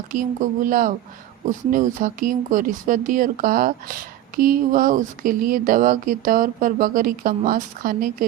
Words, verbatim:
हकीम को बुलाओ। उसने उस हकीम को रिश्वत दी और कहा कि वह उसके लिए दवा के तौर पर बकरी का मांस खाने के